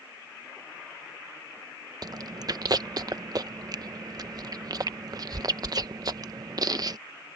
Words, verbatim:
(no speech)